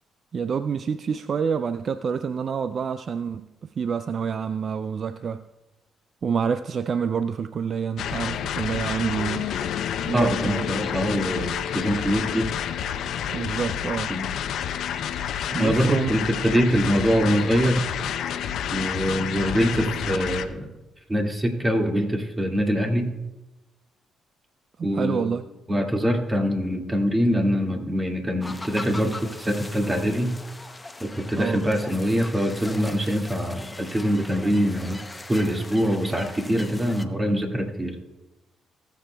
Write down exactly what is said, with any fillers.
يا دوب مشيت فيه شوية، وبعد كده اضطريت ان انا اقعد بقى عشان في بقى ثانوية عامة ومذاكرة، ومعرفتش اكمل برضو في الكلية. انت عارف الكلية عندي اه ضغط كان يعني. خلاص اهو سيزون كبير فيه. بالظبط اه. انا بس برضه كنت انت. ابتديت الموضوع وانا صغير، وقابلت في في نادي السكة، وقابلت في النادي الأهلي، طب حلو و- والله. واعتذرت عن التمرين لأن أنا يعني كان كنت داخل برضه، كنت ساعتها في تالتة إعدادي، وكنت داخل اه. بقى ثانوية، فقلت لهم لا مش هينفع ألتزم بتمرين طول الأسبوع وساعات كتيرة كده، أنا ورايا مذاكرة كتير.